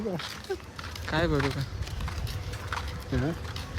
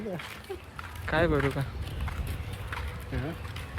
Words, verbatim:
काय भरू का